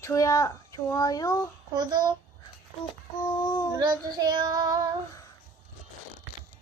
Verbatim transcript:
좋아, 좋아요, 구독 꾹꾹 눌러주세요.